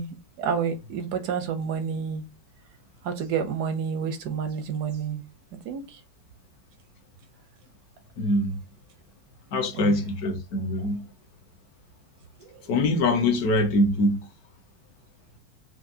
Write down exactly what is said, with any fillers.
how importance of money, how to get money, ways to manage money. I think Mm, that's quite interesting. Really. For me, if I'm going to write a book,